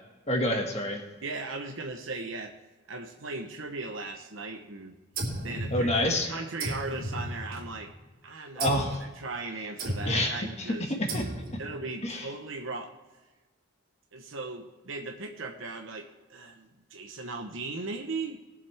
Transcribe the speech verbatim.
Or go ahead, sorry. Yeah, I was gonna say, yeah, I was playing trivia last night, and then if oh, nice. country artists on there, I'm like, I'm not oh. gonna try and answer that because it'll be totally wrong. And so they had the picture up there. I'm like, uh, Jason Aldean, maybe?